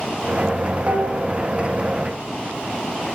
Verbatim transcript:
(no speech)